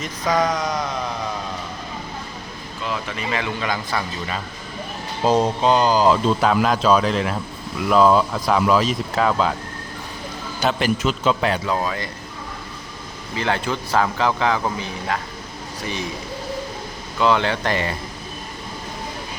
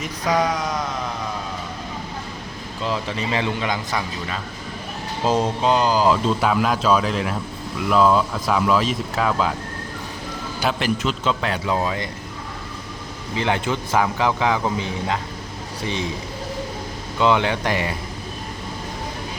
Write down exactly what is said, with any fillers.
พิซซ่าก็ตอนนี้แม่ลุงกำลังสั่งอยู่นะโปรก็ดูตามหน้าจอได้เลยนะครับรอสามร้อยยี่สิบเก้าบาทถ้าเป็นชุดก็แปดร้อยมีหลายชุดสามร้อยเก้าสิบเก้าก็มีนะสี่ก็แล้วแต่